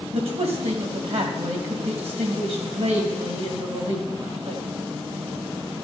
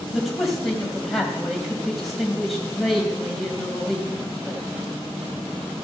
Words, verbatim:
The twisting of the pathway could be distinguished vaguely in the early